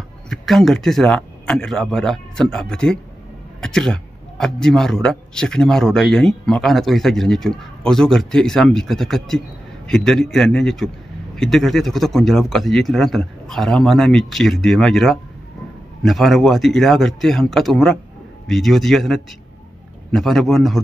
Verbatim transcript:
dukkaan gartee silaa an irra abbaadhaa san dhaabbatee achirraa abdii maaroodha shakni maaroodha yaani maqaan xooyisa jiran jechuudha osoo gartee isaan bikka takkatti hiddan ilanneen jechuudha hidda gartee tokko tokkoon jalaa buqqaate jeetiin irraan tana karaa mana micciir deemaa jira nafaana bu'aatii ilaa gartee hanqa xumura viidiyoo tiyyaa sanatti nafaana bu'aan